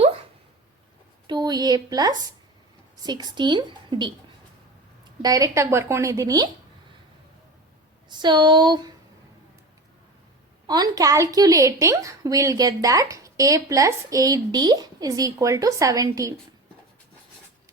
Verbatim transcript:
Two A plus sixteen D ಡೈರೆಕ್ಟಾಗಿ ಬರ್ಕೊಂಡಿದ್ದೀನಿ. So on ಕ್ಯಾಲ್ಕ್ಯುಲೇಟಿಂಗ್ will get that A plus eight D is equal to seventeen.